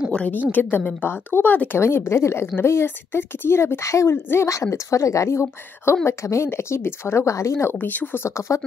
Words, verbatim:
قريبين جدا من بعض. وبعد كمان البلاد الأجنبية ستات كتيرة بتحاول زي ما احنا بنتفرج عليهم هم كمان أكيد بيتفرجوا علينا وبيشوفوا ثقافاتنا